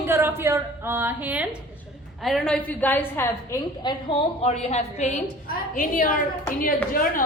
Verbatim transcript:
Finger of your uh, hand. I don't know if you guys have ink at home or you have paint in your in your journal.